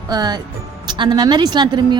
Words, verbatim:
அந்த மெமரிஸ்லாம் திரும்பியும்